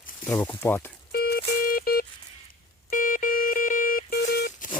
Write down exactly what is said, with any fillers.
Треба купати.